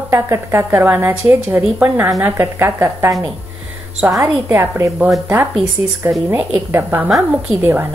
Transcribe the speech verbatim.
મોટા કટકા કરવાના છે, જરી પણ નાના કટકા કરતા નહીં. સો આ રીતે આપણે બધા પીસીસ કરીને એક ડબ્બામાં મૂકી દેવાના.